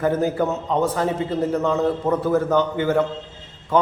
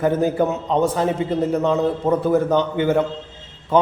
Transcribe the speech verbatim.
കരുനീക്കം അവസാനിപ്പിക്കുന്നില്ലെന്നാണ് പുറത്തുവരുന്ന വിവരം.